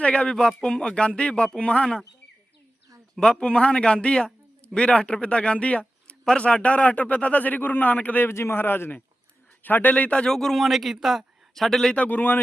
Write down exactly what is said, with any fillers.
ਹੈਗਾ ਵੀ ਬਾਪੂ ਗਾਂਧੀ ਬਾਪੂ ਮਹਾਨ ਆ, ਬਾਪੂ ਮਹਾਨ ਗਾਂਧੀ ਆ ਵੀ ਰਾਸ਼ਟਰਪਿਤਾ ਗਾਂਧੀ ਆ, ਪਰ ਸਾਡਾ ਰਾਸ਼ਟਰਪਿਤਾ ਤਾਂ ਸ੍ਰੀ ਗੁਰੂ ਨਾਨਕ ਦੇਵ ਜੀ ਮਹਾਰਾਜ ਨੇ। ਸਾਡੇ ਲਈ ਤਾਂ ਜੋ ਗੁਰੂਆਂ ਨੇ ਕੀਤਾ, ਸਾਡੇ ਲਈ ਤਾਂ ਗੁਰੂਆਂ ਨੇ